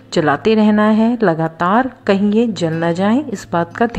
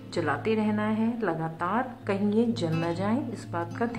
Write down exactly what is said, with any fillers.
चलाते रहना है लगातार, कहीं ये जल ना जाए, इस बात का